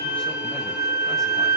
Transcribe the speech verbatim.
Self-measure, classify.